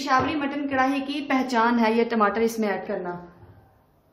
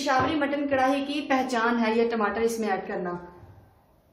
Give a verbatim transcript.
Peshawari mutton कढ़ाई की पहचान है ये टमाटर इसमें ऐड करना।